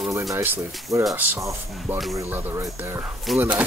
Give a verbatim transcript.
really nicely. Look at that soft, buttery leather right there. Really nice.